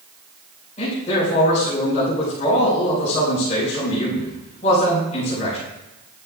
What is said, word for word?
It therefore assumed that the withdrawal of the southern states from the Union was an insurrection.